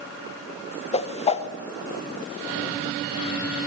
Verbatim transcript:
(no speech)